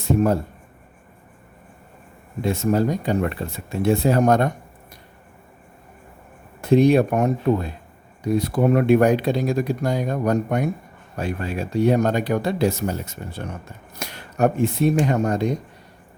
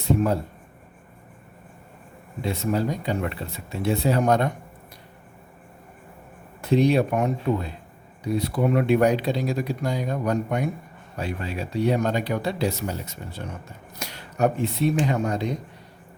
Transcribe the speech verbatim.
Decimal decimal में convert कर सकते हैं। जैसे हमारा थ्री अपॉन टू है तो इसको हम लोग डिवाइड करेंगे तो कितना आएगा, वन पॉइंट फाइव आएगा। तो ये हमारा क्या होता है, डेसिमल एक्सपेंशन होता है। अब इसी में हमारे